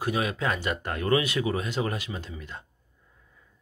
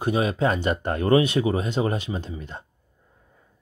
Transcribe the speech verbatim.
그녀 옆에 앉았다. 이런 식으로 해석을 하시면 됩니다.